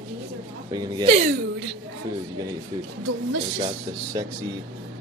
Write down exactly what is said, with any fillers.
What are you gonna get? Food! Food, you're gonna get food. Delicious. I got the sexy